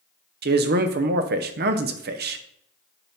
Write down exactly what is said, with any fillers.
She has room for more fish, mountains of fish.